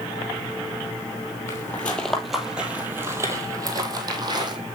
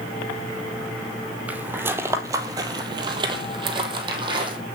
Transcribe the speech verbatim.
(no speech)